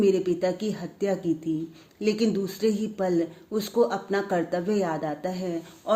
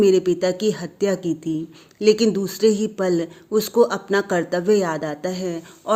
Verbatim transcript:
मेरे पिता की हत्या की थी, लेकिन दूसरे ही पल उसको अपना कर्तव्य याद आता है और